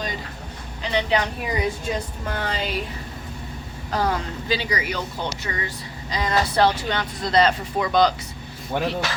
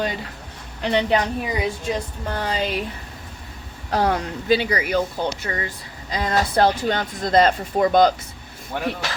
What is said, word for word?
And then down here is just my um, vinegar eel cultures, and I sell two ounces of that for four bucks. What are those